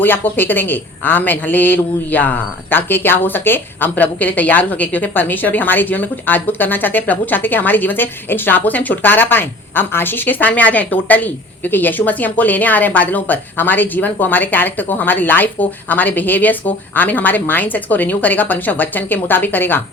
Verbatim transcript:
कोई आपको फेंक देंगे। आमेन, हालेलुया। ताकि क्या हो सके, हम प्रभु के लिए तैयार हो सके, क्योंकि परमेश्वर भी हमारे जीवन में कुछ अद्भुत करना चाहते हैं। प्रभु चाहते हैं कि हमारे जीवन से इन श्रापों से हम छुटकारा पाएं, हम आशीष के स्थान में आ जाएं टोटली, क्योंकि यीशु मसीह हमको लेने आ रहे हैं बादलों पर। हमारे जीवन को, हमारे कैरेक्टर को, हमारे लाइफ को, हमारे बिहेवियर्स को, आमीन, हमारे माइंडसेट्स को रिन्यू करेगा, परमेश्वर वचन के मुताबिक करेगा।